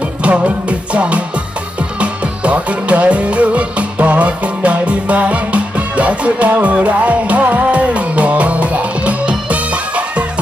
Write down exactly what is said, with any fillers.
พอมีใจบอกกันหน่อยรู้บอกกันหน่อยได้ไหมอยากจะเอาอะไรให้หมด